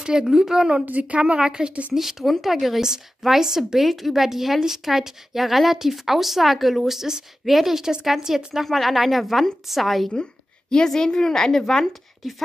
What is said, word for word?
der Glühbirne und die Kamera kriegt es nicht runtergerissen. Das weiße Bild über die Helligkeit ja relativ aussagelos ist, werde ich das Ganze jetzt nochmal an einer Wand zeigen. Hier sehen wir nun eine Wand, die